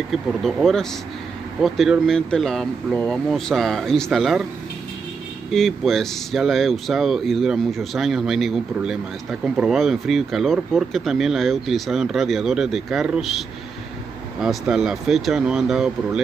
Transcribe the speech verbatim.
por dos horas. Posteriormente la, lo vamos a instalar y pues ya la he usado y dura muchos años, no hay ningún problema. Está comprobado en frío y calor porque también la he utilizado en radiadores de carros. Hasta la fecha no han dado problemas.